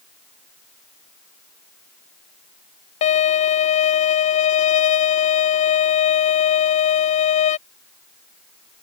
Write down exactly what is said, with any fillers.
(no speech)